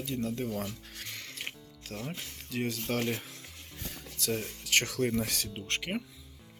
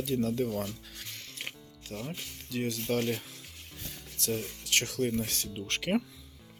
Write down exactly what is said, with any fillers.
на диван. Так, тоді ось далі це чохли на сідушки.